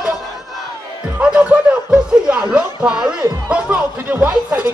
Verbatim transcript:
I'm not going to pussy a long party. Go down to the white side.